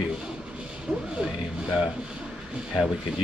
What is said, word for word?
and uh, how we could